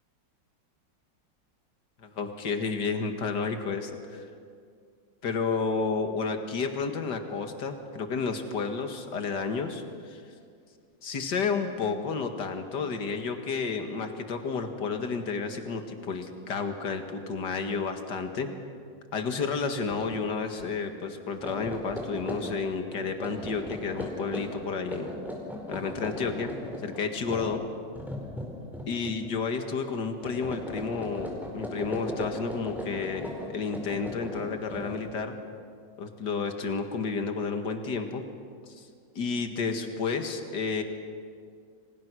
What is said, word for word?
Ok, bien paranoico eso. Pero bueno, aquí de pronto en la costa, creo que en los pueblos aledaños, sí se ve un poco, no tanto, diría yo que más que todo como los pueblos del interior, así como tipo el Cauca, el Putumayo, bastante. Algo sí relacionado, yo una vez, eh, pues por el trabajo de mi papá, estuvimos en Querepa, Antioquia, que es un pueblito por ahí, realmente en Antioquia, cerca de Chigorodó. Y yo ahí estuve con un primo, el primo, mi primo estaba haciendo como que el intento de entrar a la carrera militar, lo, lo estuvimos conviviendo con él un buen tiempo. Y después, eh,